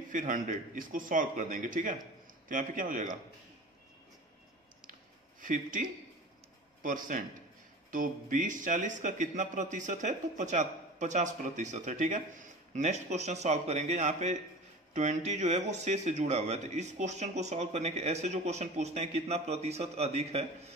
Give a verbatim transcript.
फिर हंड्रेड, इसको सॉल्व कर देंगे, ठीक है। तो यहाँ पे क्या हो जाएगा फिफ्टी परसेंट, तो बीस चालीस का कितना प्रतिशत है, तो पचास पचास प्रतिशत है, ठीक है। नेक्स्ट क्वेश्चन सॉल्व करेंगे। यहाँ पे ट्वेंटी जो है वो से से जुड़ा हुआ है, तो इस क्वेश्चन को सॉल्व करने के ऐसे जो क्वेश्चन पूछते हैं कितना प्रतिशत अधिक है,